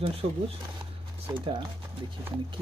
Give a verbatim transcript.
সবুজ সেটা দেখি এখানে কি